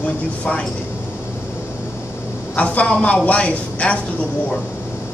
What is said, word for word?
when you find it. I found my wife after the war.